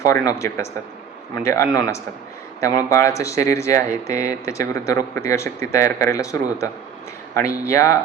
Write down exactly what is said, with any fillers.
Foreign object असतात, म्हणजे unknown असतात. त्यामुळे बाळाचं शरीर जे आहे ते त्याच्याविरुद्ध रोगप्रतिकारशक्ती तयार करायला सुरू होतं. आणि या